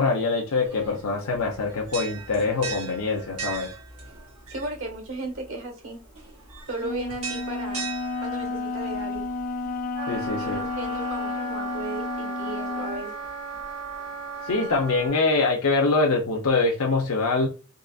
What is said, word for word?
haría el hecho de que personas se me acerquen por interés o conveniencia, ¿sabes? Sí, porque hay mucha gente que es así. Solo viene a ti para cuando necesita de alguien. Sí, sí, sí. Siendo famoso no puede distinguir eso a veces. Sí, también eh, hay que verlo desde el punto de vista emocional.